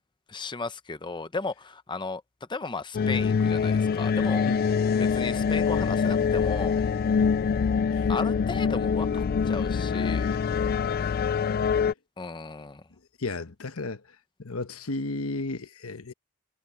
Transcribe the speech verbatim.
しますけど、でも、あの、例えばまあスペイン行くじゃないですか。でも、別にスペイン語話せなくても、ある程度も分かっちゃうし、うん。いや、だから、私、